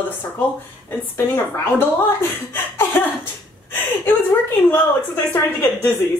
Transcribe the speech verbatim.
the circle and spinning around a lot, and it was working well, except I started to get dizzy.